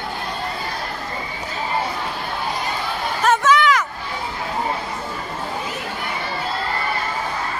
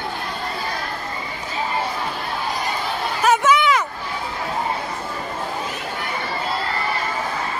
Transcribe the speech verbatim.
Avant!